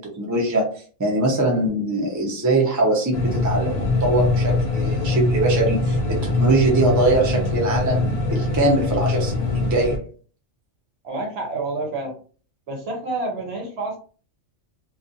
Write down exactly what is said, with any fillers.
التكنولوجيا، يعني مثلًا إزاي الحواسيب بتتعلم وتتطور بشكل شبه بشري، التكنولوجيا دي هتغيّر شكل العالم بالكامل في العشر سنين الجاية. معاك حق والله فعلًا، بس إحنا بنعيش في عصر